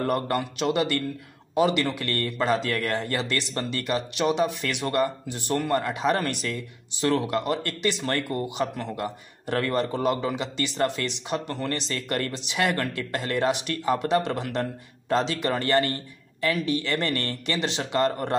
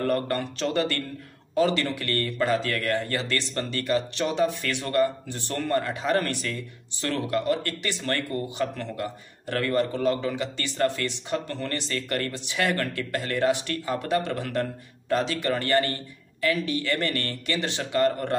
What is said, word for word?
Lockdown चौदह दिन और दिनों के लिए बढ़ा दिया गया है। यह देशबंदी का चौथा फेज होगा जो सोमवार अठारह मई से शुरू होगा और इकतीस मई को खत्म होगा। रविवार को लॉकडाउन का तीसरा फेज खत्म होने से करीब छह घंटे पहले राष्ट्रीय आपदा प्रबंधन प्राधिकरण यानी एन डी एम ए ने केंद्र सरकार और